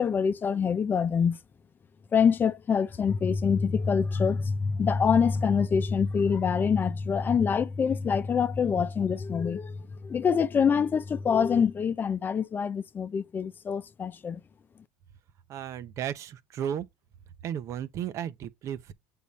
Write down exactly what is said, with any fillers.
worries or heavy burdens. Friendship helps in facing difficult truths. The honest conversation feel very natural and life feels lighter after watching this movie because it reminds us to pause and breathe, and that is why this movie feels so special. Uh, that's true. And one thing I deeply f-